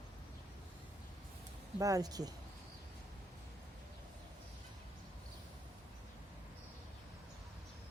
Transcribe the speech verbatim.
Belki.